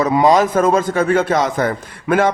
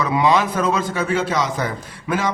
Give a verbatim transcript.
और मानसरोवर से कभी का क्या आशा है। मैंने